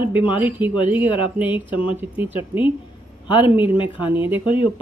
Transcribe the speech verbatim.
बीमारी ठीक हो जाएगी अगर आपने एक चम्मच इतनी चटनी हर मील में खानी है। देखो जी ऊपर